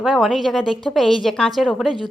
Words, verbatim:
এবার অনেক জায়গায় দেখতে পাই এই যে কাঁচের ওপরে জুতো